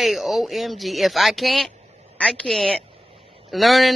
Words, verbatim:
Hey, O M G, if I can't, I can't. Learning